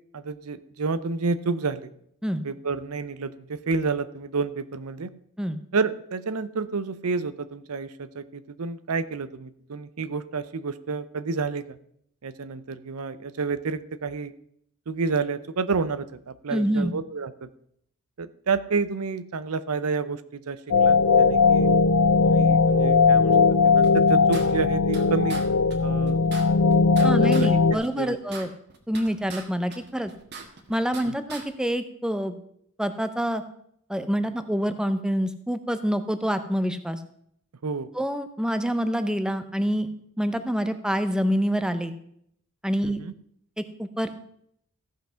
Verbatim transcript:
आता जे जेव्हा तुमची ही चूक झाली, हं. पेपर नाही निघाला, तुमचे फेल झालात तुम्ही दोन पेपरमध्ये. हं. तर त्याच्यानंतर तो जो फेज होता तुमच्या आयुष्याचा, की तिथून काय केलं तुम्ही? तिथून ही गोष्ट, अशी गोष्ट कधी झाली का? याच्यानंतर किंवा याच्या व्यतिरिक्त काही चुकी झाल्या, चुका तर होणारच आहेत. आपल्या हं, आयुष्यात हं. होतच राहतात. तर त्यात काही तुम्ही चांगला फायदा या गोष्टीचा शिकलात, ज्याने की तुम्ही म्हणजे काय म्हणू शकता, की नंतरची चूक जी आहे ती कमी अ, काय हां, म्हणतात नाही, नाही. कमी बरोबर केली? अ, तुम्ही विचारलत मला, की खरंच मला म्हणतात ना, की ते एक अ, स्वतःचा अ, म्हणतात ना, ओव्हर कॉन्फिडन्स खूपच नको तो आत्मविश्वास. हो. तो माझ्यामधला गेला आणि म्हणतात ना, माझे पाय जमिनीवर आले आणि हं, हं. एक उपर